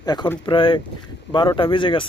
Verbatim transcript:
এখন প্রায় বারোটা বেজে গেছে।